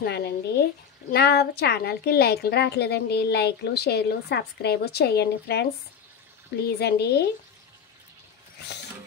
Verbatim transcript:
నానండి నా ఛానల్కి లైక్లు రావట్లేదండి. లైక్లు షేర్లు సబ్స్క్రైబ్ చేయండి ఫ్రెండ్స్, ప్లీజ్ అండి.